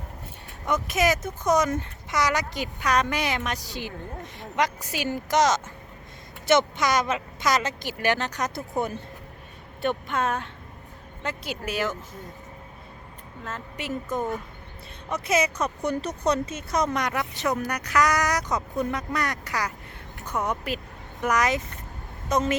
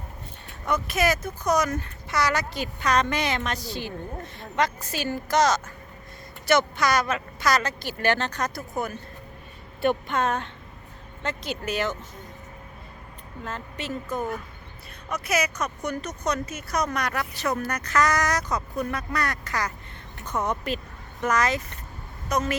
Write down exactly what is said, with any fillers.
โอเคทุกคนภารกิจพาแม่มาฉีดวัคซีนก็จบภาภารกิจแล้วนะคะทุกคนจบภารกิจแล้วร้านปิงโกโอเคขอบคุณทุกคนที่เข้ามารับชมนะคะขอบคุณมากๆค่ะขอปิดไลฟ์ตรงนี้